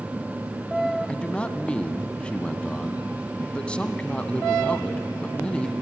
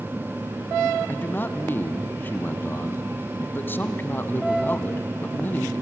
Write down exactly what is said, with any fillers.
I do not mean, she went on, that some cannot live without it, but many